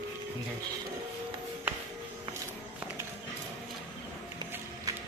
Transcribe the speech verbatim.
Guys.